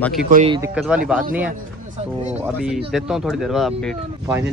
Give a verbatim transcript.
बाकी कोई दिक्कत वाली बात नहीं है। तो अभी देता हूँ थोड़ी देर बाद अपडेट फाइनल।